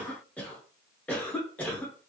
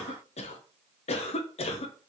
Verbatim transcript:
(no speech)